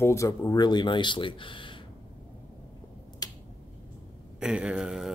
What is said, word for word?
holds up really nicely. And